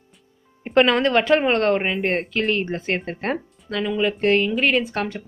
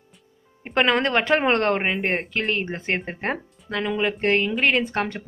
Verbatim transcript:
இப்போ நான் வந்து வற்றல் மிளகா ஒரு ரெண்டு கிளி இதில் சேர்த்துருக்கேன். நான் உங்களுக்கு இன்க்ரீடியன்ஸ் காமிச்ச